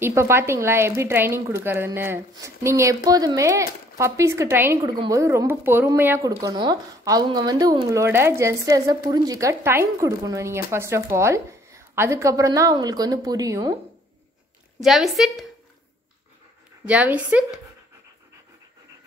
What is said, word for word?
இப்போ பாத்தீங்களா எப்படி ட்ரைனிங் கொடுக்கறதுன்னு. நீங்க எப்போதுமே பப்பீஸ்க்கு ட்ரைனிங் கொடுக்கும்போது ரொம்ப பொறுமையா கொடுக்கணும். அவங்க வந்து உங்களோட ஜெஸ்டர்ஸை புரிஞ்சிக்க டைம் கொடுக்கணும் நீங்க ஃபர்ஸ்ட் ஆஃப் ஆல். அதுக்கப்புறம் தான் அவங்களுக்கு வந்து புரியும். ஜாவிஸ் சிட், ஜாவிஸ் சிட்.